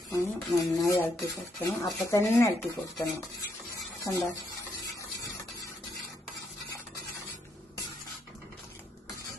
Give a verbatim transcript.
നന്നായി ഇളക്കി കൊടുക്കണം. അപ്പം തന്നെ ഇളക്കി കൊടുക്കണം. കണ്ടോ?